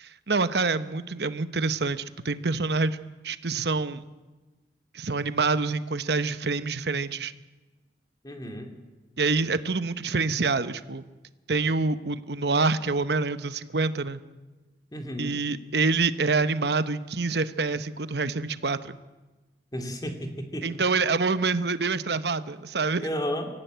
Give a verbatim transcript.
Não, mas, cara, é muito, é muito interessante. Tipo, tem personagens que são, que são animados em quantidades de frames diferentes. Uhum. E aí é tudo muito diferenciado. Tipo, tem o, o, o Noir, que é o Homem-Aranha dos anos cinquenta, né? Uhum. E ele é animado em quinze F P S, enquanto o resto é vinte e quatro. Sim. Então ele, a movimentação é bem mais travada, sabe? Uhum.